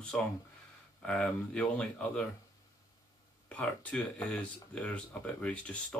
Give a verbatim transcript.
song. Um, the only other part to it is there's a bit where he's just stopped